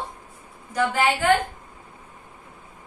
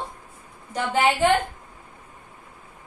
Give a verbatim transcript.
The beggar